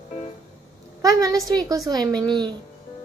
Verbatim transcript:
five minus three equals to how many?